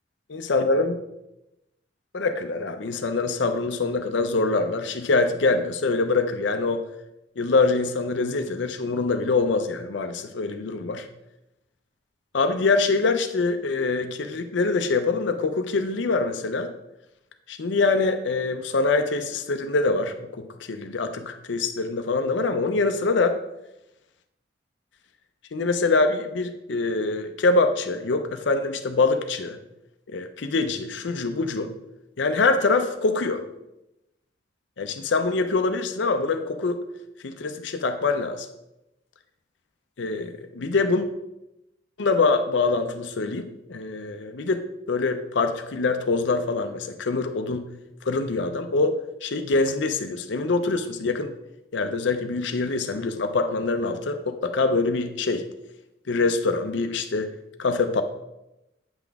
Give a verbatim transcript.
İnsanların bırakırlar abi. İnsanların sabrını sonuna kadar zorlarlar. Şikâyeti gelmiyorsa öyle bırakır. Yani o yıllarca insanları eziyet eder. Hiç umurunda bile olmaz yani maalesef öyle bir durum var. Abi diğer şeyler işte e, kirlilikleri de şey yapalım da koku kirliliği var mesela. Şimdi yani e, bu sanayi tesislerinde de var. Koku kirliliği, atık tesislerinde falan da var ama onun yanı sıra da şimdi mesela bir, bir e, kebapçı, yok efendim işte balıkçı, e, pideci, şucu bucu. Yani her taraf kokuyor. Yani şimdi sen bunu yapıyor olabilirsin ama buna bir koku filtresi bir şey takman lazım. E, bir de bununla ba- bağlantılı söyleyeyim. E, bir de böyle partiküller, tozlar falan mesela kömür, odun, fırın diyor adam. O şeyi genzinde hissediyorsun. Evinde oturuyorsun mesela yakın yerde özellikle büyük şehirdeysen biliyorsun apartmanların altı mutlaka böyle bir şey. Bir restoran, bir işte kafe, pub